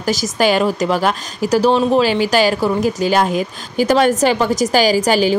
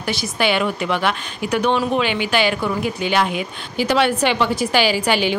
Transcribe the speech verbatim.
तशीच तयार होते बघा. इथं दोन गोळे मी तयार करून घेतलेले आहेत. इथं माझी स्वयंपाकाची तयारी चाललेली